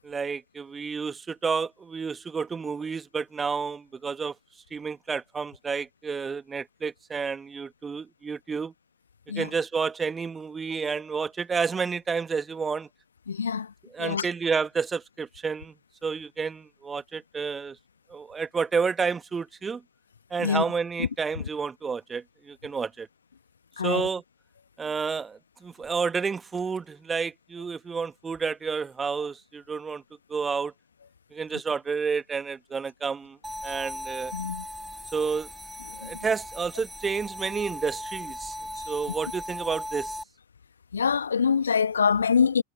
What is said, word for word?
Like we used to talk, we used to go to movies, but now because of streaming platforms like uh, Netflix and YouTube, YouTube, you can Yeah. just watch any movie and watch it as many times as you want Yeah. Yeah. until you have the subscription. So you can watch it uh, at whatever time suits you, and Yeah. how many times you want to watch it, you can watch it. I So, uh, f- ordering food, like you, if you want food at your house, you don't want to go out, you can just order it and it's gonna come. And uh, so it has also changed many industries. So, what do you think about this? Yeah, you know, like uh, many